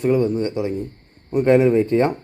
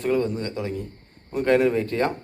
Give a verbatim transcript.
വന്ന് തുടങ്ങി. നമുക്ക് അതിനൊരു വെയിറ്റ് ചെയ്യാം.